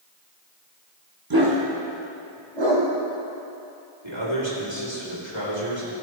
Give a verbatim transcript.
The others consisted of trousers